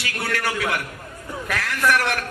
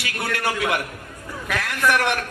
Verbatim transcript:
గుండె నొప్పి వరకు, క్యాన్సర్ వరకు